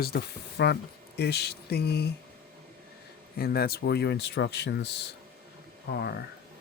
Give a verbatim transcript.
There's the front-ish thingy, and that's where your instructions are.